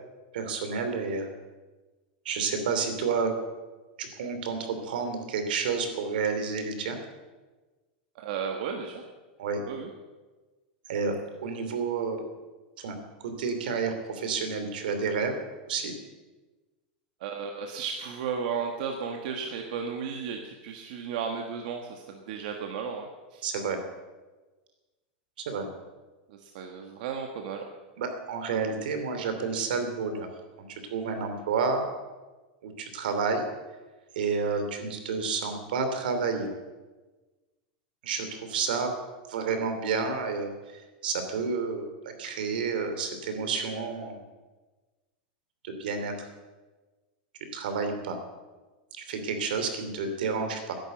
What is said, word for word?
personnel et heu, je sais pas si toi, tu comptes entreprendre quelque chose pour réaliser les tiens? Heu, ouais, bien sûr. Oui. Oui, oui. Et heu, au niveau, heu, enfin, côté carrière professionnelle, tu as des rêves aussi? Heu, si je pouvais avoir un taf dans lequel je serais épanoui et qui puisse subvenir à mes besoins, ça serait déjà pas mal en vrai. C'est vrai, c'est vrai. Ça serait vraiment pas mal. Bah, en réalité, moi, j'appelle ça le bonheur. Quand tu trouves un emploi où tu travailles et heu, tu ne te sens pas travailler. Je trouve ça vraiment bien et heu, ça peut, heu, bah, créer, heu, cette émotion de bien-être. Tu travailles pas, tu fais quelque chose qui ne te dérange pas.